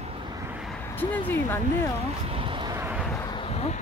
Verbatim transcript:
피는 집이 많네요. 어?